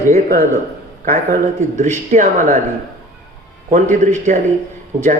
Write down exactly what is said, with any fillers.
हे कळलं. काय कळलं? ती दृष्टी आम्हाला आली. कोणती दृष्टी आली? ज्या